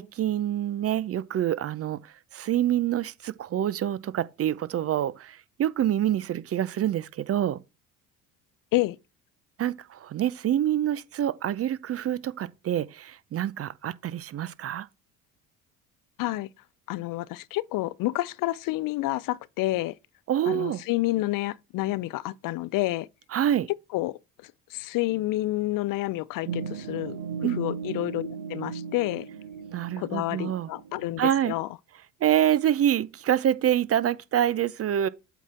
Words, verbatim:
最近ね、よくあの、睡眠の質向上とかっていう言葉をよく耳にする気がするんですけど、ええ。なんかこうね、睡眠の質を上げる工夫とかって、なんかあったりしますか？はい。あの、私結構昔から睡眠が浅くて、おあの、おー、睡眠のね悩みがあったので、はい。結構、す睡眠の悩みを解決する工うん、夫をいろいろやってまして、なるほこだわりど。があるんですはい。よ。ええ、ぜひ聞かせていただきたいです。